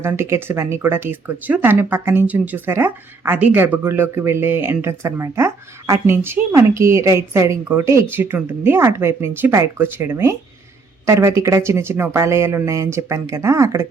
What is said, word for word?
Tickets ఇవన్నీ కూడా తీసుకోవచ్చు. దాని పక్క నుంచి చూసారా, అది గర్భగుడిలోకి వెళ్ళే ఎంట్రన్స్ అనమాట. అటు నుంచి మనకి రైట్ సైడ్ ఇంకోటి ఎగ్జిట్ ఉంటుంది, అటువైపు నుంచి బయటకు వచ్చేయడమే. తర్వాత ఇక్కడ చిన్న చిన్న ఉపాలయాలు ఉన్నాయని చెప్పాను కదా, అక్కడ